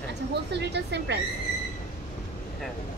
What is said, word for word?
আচ্ছা, wholesale retail same price? হ্যাঁ।